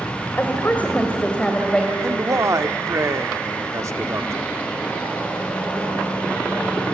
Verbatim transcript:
As a consequence, does have an right. And why, pray? Asked the doctor.